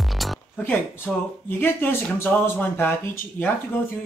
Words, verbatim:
Okay, so you get this. It comes all as one package. You have to go through